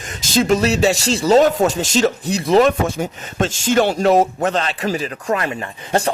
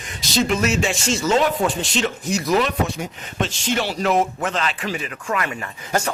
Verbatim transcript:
She believed that she's law enforcement. She don't, he's law enforcement, but she don't know whether I committed a crime or not. That's the